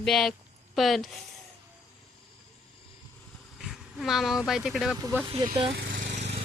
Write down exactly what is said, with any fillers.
Bag, purse. मामा बाई तिकडे बापू बसले तर